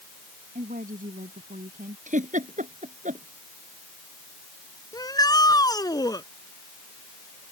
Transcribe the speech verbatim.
And where did you live before you came? No!